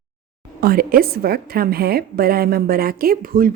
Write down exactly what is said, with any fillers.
और इस वक्त हम हैं बराए मंबरा के भूल